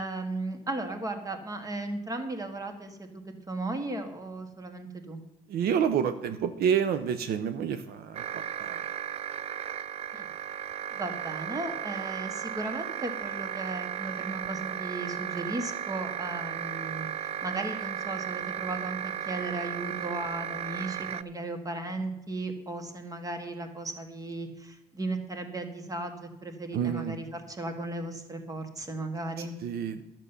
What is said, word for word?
Ehm, allora guarda, ma, ehm, entrambi lavorate sia tu che tua moglie o solamente tu? Io lavoro a tempo pieno, invece mia moglie fa il part-time. Mh, va bene. Ehm, sicuramente quello che come prima cosa ti suggerisco, ehm, magari non so se avete provato anche a chiedere aiuto ad amici, familiari o parenti, o se magari la cosa vi vi metterebbe a disagio e preferite magari Mh. farcela con le vostre forze magari. Sì.